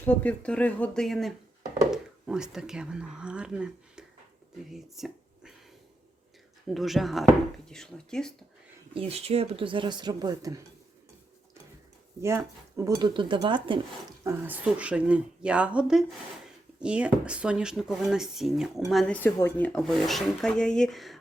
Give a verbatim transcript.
по півтори години. Ось таке воно гарне. Дивіться. Дуже гарно підійшло тісто. І що я буду зараз робити? Я буду додавати сушені ягоди і соняшникове насіння. У мене сьогодні вишенька, я її